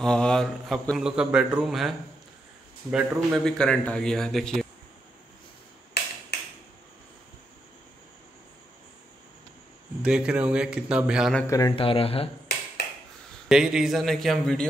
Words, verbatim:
और आपको हम लोग का बेडरूम है, बेडरूम में भी करंट आ गया है, देखिए। देख रहे होंगे कितना भयानक करंट आ रहा है। यही रीज़न है कि हम वीडियो